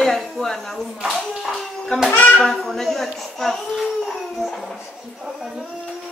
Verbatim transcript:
Yeye alikuwa anauma kama kifafa, unajua kifafa.